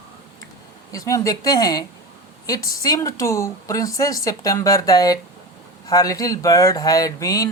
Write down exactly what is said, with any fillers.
इसमें हम देखते हैं, It seemed to Princess September that her little bird had been